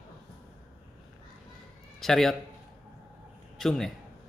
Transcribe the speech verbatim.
chariot chung này